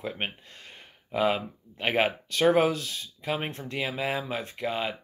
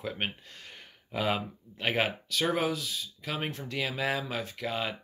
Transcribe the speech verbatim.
equipment. Um, I got servos coming from D M M. I've got